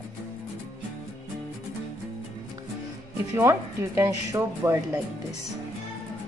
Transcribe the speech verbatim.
If you want, you can show bird like this.